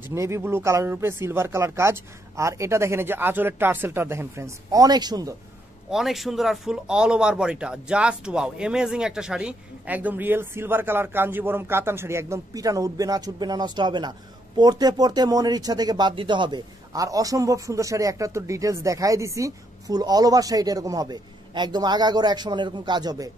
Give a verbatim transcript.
Navy blue কালারের উপরে silver colour কাজ। আর এটা দেখেন যে আঁচলের টার্সেলটা দেখেন ফ্রেন্ডস, অনেক সুন্দর অনেক সুন্দর আর ফুল অল ওভার বডিটা জাস্ট ওয়াও, অ্যামেজিং একটা শাড়ি, একদম রিয়েল সিলভার কালার কাঞ্জিবরম কাতান শাড়ি, একদম পিটানো, উঠবে না, ছুটবে না, নষ্ট হবে না, পড়তে পড়তে মনের ইচ্ছা থেকে বাদ দিতে হবে। আর অসম্ভব সুন্দর শাড়ি, একটা তো ডিটেলস দেখাই দিছি, ফুল অল ওভার শাড়িটা এরকম হবে, একদম আগাগোড়া এক সমান এরকম কাজ হবে।